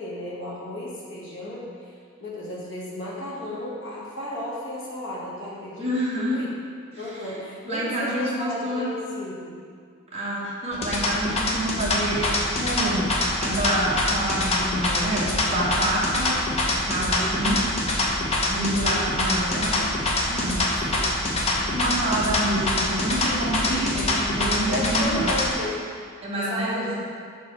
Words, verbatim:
né, o arroz, feijão, meu Deus, às vezes macarrão, a farofa e a salada, tu acredita? Tudo isso. Aham. Lá em Pensa casa a numa gente salada bem costuma simples. ah, não, lá em casa a gente costuma fazer, tipo, aquela salada de, né, batata, carne, misturada com, né, uma salada mista, muito bom, que é tipo É maionese, gostoso. é A maionese, salada né?